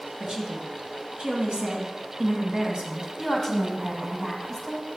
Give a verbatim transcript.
But she didn't. She only said, in her embarrassment, "You ought to know better than that, Crystal.